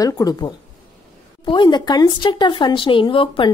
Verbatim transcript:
கொடுப்போம். இப்போ இந்த கன்ஸ்ட்ரக்டர் ஃபங்க்ஷனை இன்வோக் பண்ற